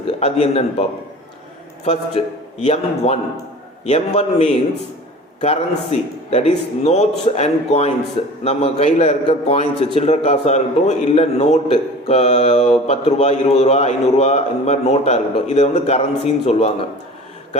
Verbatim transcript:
அது என்னன்னு பார்ப்போம். First, M one. M one means currency, that is notes and coins. நம்ம கையில் இருக்க காயின்ஸ், சில்லற காசாக இருக்கட்டும், இல்லை நோட்டு, பத்து ரூபா, இருபது ரூபா, ஐநூறுரூவா, இந்த மாதிரி நோட்டாக இருக்கட்டும், இதை வந்து கரன்சின்னு சொல்லுவாங்க.